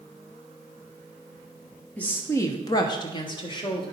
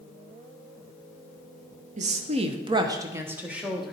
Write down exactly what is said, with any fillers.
His sleeve brushed against her shoulder.